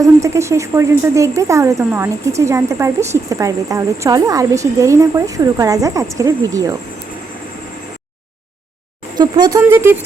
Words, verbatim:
প্রথম থেকে শেষ পর্যন্ত দেখবে, তাহলে তোমরা অনেক কিছু জানতে পারবে, শিখতে পারবে। তাহলে চলো আর বেশি দেরি না করে শুরু করা যাক আজকের ভিডিও। তো প্রথম যে টিপস